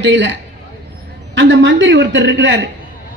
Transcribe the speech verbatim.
அந்த மந்திரி ஒருத்தர் இருக்கிறாரு.